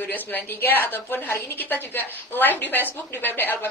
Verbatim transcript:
dua ribu sembilan puluh tiga ataupun hari ini kita juga live di Facebook di Pemda L P